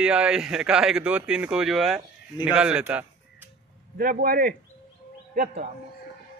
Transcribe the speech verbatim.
या का एक दो तीन को जो है निकाल लेता।